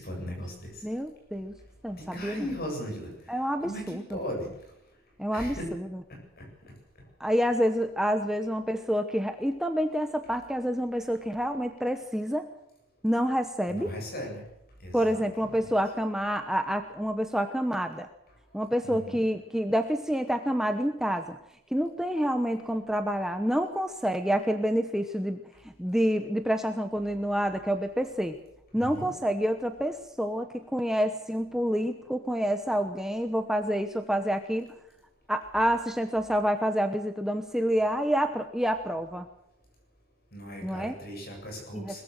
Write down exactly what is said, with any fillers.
fora um negócio desse. Meu Deus, você não sabia não. Rosângela, é um absurdo. Como é que pode? É um absurdo. Aí, às vezes, às vezes, uma pessoa que... E também tem essa parte que, às vezes, uma pessoa que realmente precisa, não recebe. Não recebe. Exato. Por exemplo, uma pessoa, acamar, a, a, uma pessoa acamada. Uma pessoa que, que deficiente acamada em casa, que não tem realmente como trabalhar, não consegue aquele benefício de, de, de prestação continuada, que é o B P C. Não consegue. E outra pessoa que conhece um político, conhece alguém, vou fazer isso, vou fazer aquilo, a, a assistente social vai fazer a visita domiciliar e, a, e aprova. Não é, não é? Triste com essa corrupção.